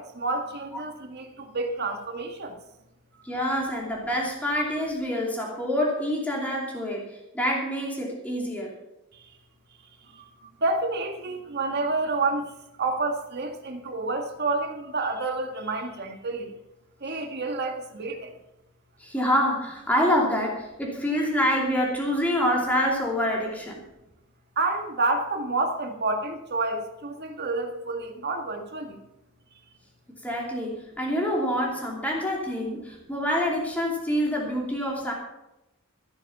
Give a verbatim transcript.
Small changes lead to big transformations. Yes, and the best part is we'll support each other through it. That makes it easier. Definitely, whenever one of us slips into overscrolling, the other will remind gently, hey, real life is waiting. Yeah, I love that. It feels like we are choosing ourselves over addiction. And that's the most important choice, choosing to live fully, not virtually. Exactly. And you know what? Sometimes I think mobile addiction steals the beauty of silence.